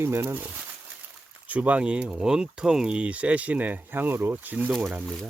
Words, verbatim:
면은 주방이 온통 이 새신의 향으로 진동을 합니다.